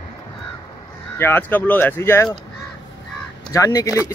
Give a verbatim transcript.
क्या आज का ब्लॉग ऐसे ही जाएगा? जानने के लिए